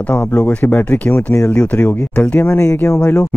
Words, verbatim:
बताता हूँ आप लोगों को इसकी बैटरी क्यों इतनी जल्दी उतरी होगी। गलतियां मैंने ये किया हूँ भाई लोग,